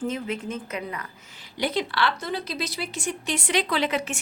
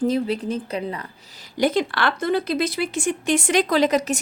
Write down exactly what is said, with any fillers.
New beginning करना। लेकिन आप दोनों के बीच में किसी तीसरे को लेकर किसी